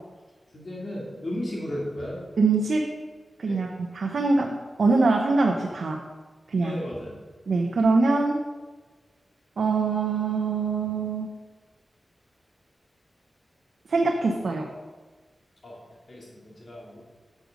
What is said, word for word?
음식 그냥 다 상관 어느 나라 상관없이 다 그냥. 네, 맞아요. 네, 그러면 어 생각했어요.